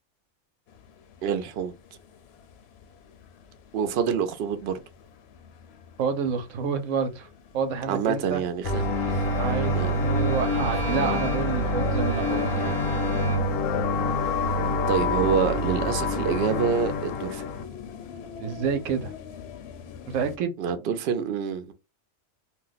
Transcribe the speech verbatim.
الحوت. وفاضل الاخطبوط برضو. فاضل الاخطبوط برضه. واضح انك عامة انت يعني خ... عايز توقعني. لا انا بقول الحوت زي ما انا بقول. طيب هو للأسف الإجابة الدولفين. ازاي كده؟ متأكد؟ مع الدولفين. مم.